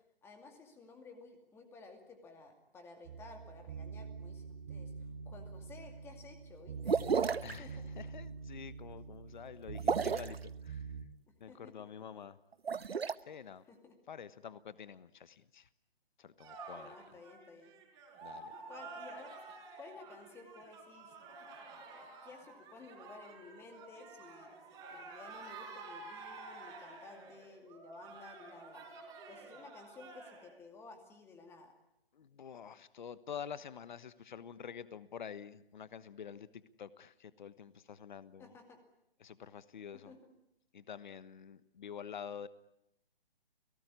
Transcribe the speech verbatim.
Además es un nombre muy, muy para, ¿viste? Para, para retar, para regañar, como dicen ustedes. Juan José, ¿qué has hecho? ¿Viste? Sí, como, como sabes, lo dijiste igualito. Me acordó a mi mamá. Sí, no, para eso tampoco tiene mucha ciencia. Sobre todo Juan. Ah, está bien, está bien. Dale. Juan, ¿y ahora, cuál es la canción que vos decís? ¿Qué hace ocupando un lugar en mi mente? Si en realidad no me gusta ni el ritmo, ni el cantante, ni la banda, ni nada. Es una canción que se te pegó así de la nada. Uf, todo, todas las semanas escucho algún reggaetón por ahí, una canción viral de TikTok que todo el tiempo está sonando. Es súper fastidioso. Y también vivo al lado de